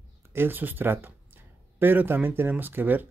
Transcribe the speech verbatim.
el sustrato. Pero también tenemos que ver